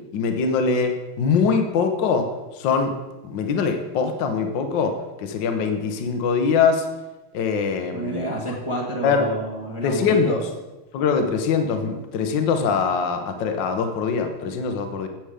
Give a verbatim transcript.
y metiéndole muy poco, son, metiéndole posta muy poco, que serían veinticinco días. Eh, ¿Le haces cuatro? trescientos. Yo creo que trescientos, trescientos a, a, a dos por día. trescientos a dos por día.